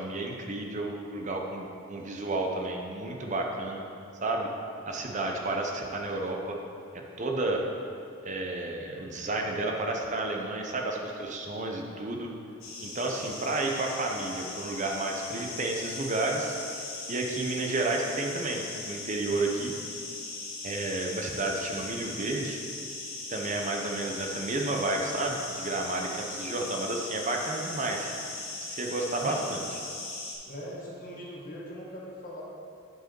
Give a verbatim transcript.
Pra mim é incrível, um lugar com um visual também muito bacana, sabe? A cidade parece que você tá na Europa, é toda. é, o design dela parece que tá na Alemanha, sabe? As construções e tudo. Então, assim, pra ir com a família pra um lugar mais frio, tem esses lugares. E aqui em Minas Gerais tem também, no interior aqui, é uma cidade que chama Milho Verde. Também é mais ou menos nessa mesma vibe, sabe? De Gramado e Campos do Jordão, mas assim, é bacana demais. Você gostar bastante. É, esse do Milho Verde eu nunca ouvi falar.